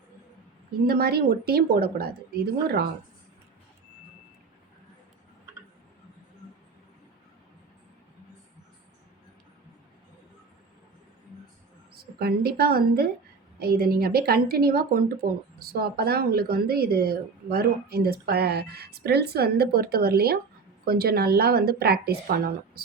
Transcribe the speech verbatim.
இந்த மாதிரி ஒட்டியும் போடக்கூடாது, இதுவும் ராங். ஸோ கண்டிப்பாக வந்து இதை நீங்கள் அப்படியே கண்டினியூவாக கொண்டு போகணும். ஸோ அப்போ தான் உங்களுக்கு வந்து இது வரும். இந்த ஸ்ப ஸ்ப்ரில்ஸ் வந்து பொறுத்தவரையிலையும் கொஞ்சம் நல்லா வந்து ப்ராக்டிஸ் பண்ணணும்.